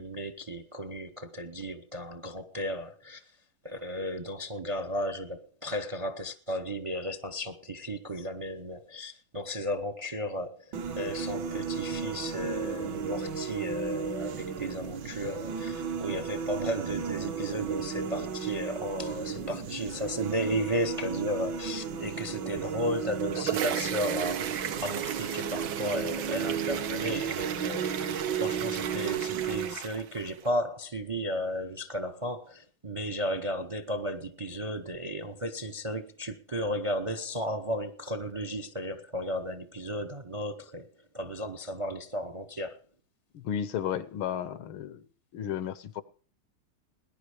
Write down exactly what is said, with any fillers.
mec qui est connu, comme tu as dit, où tu as un grand-père euh, dans son garage, il a presque raté sa vie, mais il reste un scientifique, où il amène dans ses aventures euh, son petit-fils euh, Morty euh, avec des aventures où il y avait pas mal de des épisodes où c'est parti, euh, en- c'est parti, ça s'est dérivé, c'est-à-dire euh, et que c'était drôle. T'avais aussi la sœur euh, à Morty qui parfois elle, elle intervenait. Et donc, euh, franchement, c'était c'était une série que j'ai pas suivie euh, jusqu'à la fin, mais j'ai regardé pas mal d'épisodes et en fait c'est une série que tu peux regarder sans avoir une chronologie, c'est-à-dire que tu peux regarder un épisode, un autre et pas besoin de savoir l'histoire en entière. Oui, c'est vrai. Bah, euh, je merci pour